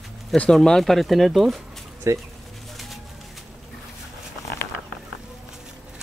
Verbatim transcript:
¿Es normal para tener dos? Sí.